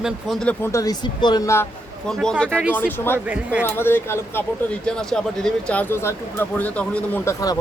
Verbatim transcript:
Phone দিলে ফোনটা receive করেন না, ফোন বন্ধ থাকে অনেক সময়, তো আমাদের এই কাপড়টা রিটার্ন আসে, আবার ডেলিভারি চার্জও যায়, টুকরা পড়ে যায়, তখন কিন্তু মনটা খারাপ।